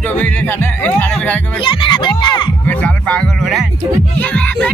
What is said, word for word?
जो भी साढ़े साढ़े साढ़े पागल हो रहा है।